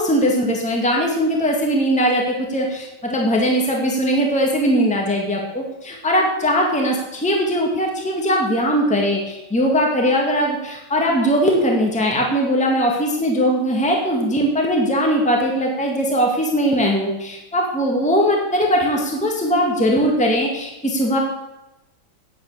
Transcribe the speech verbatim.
सुनते सुनते सोएं। गाने सुन के तो ऐसे भी नींद आ जाती है, कुछ मतलब भजन ये सब भी सुनेंगे तो ऐसे भी नींद आ जाएगी आपको। और आप चाह के ना छः बजे उठे और छः बजे आप व्यायाम करें, योगा करें। अगर आप और आप जॉगिंग करनी चाहें, आपने बोला मैं ऑफिस में जॉग है तो जिम पर मैं जा नहीं पाती, तो लगता है जैसे ऑफिस में ही मैं हूँ, तो आप वो, वो मत करें, बट हाँ सुबह सुबह आप ज़रूर करें कि सुबह